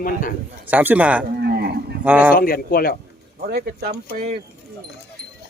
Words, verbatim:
มันหันสามสิบห้าสองเดือนกว่าแล้วเขาได้กระจำไป